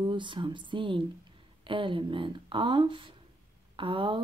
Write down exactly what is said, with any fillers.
something, element of out